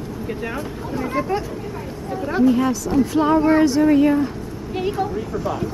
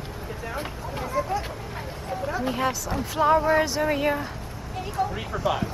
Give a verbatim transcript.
Get down. Can you dip it? Dip it up? We have some flowers over here. Three for five.